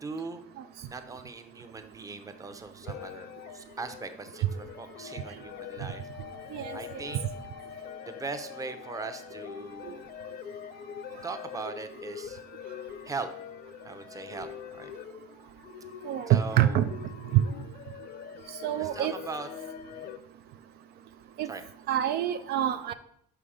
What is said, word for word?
to not only in human being but also some other aspect. But since we're focusing on human life, Yes, I think yes. the best way for us to talk about it is help. I would say help, right? Correct. So let's So talk if about. Mhm. if Sorry. I uh,